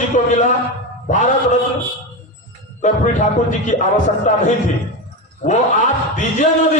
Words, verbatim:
को मिला, भारत रत्न कर्पूरी ठाकुर जी की आवश्यकता नहीं थी, वो आप दीजिए ना